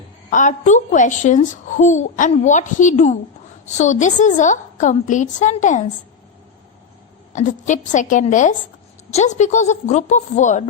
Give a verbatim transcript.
are two questions, who and what he do. So this is a complete sentence. And the tip second is, just because of group of words